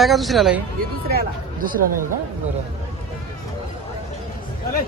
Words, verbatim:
काय का दुसऱ्याला दुसऱ्याला दुसऱ्या नाही का बरं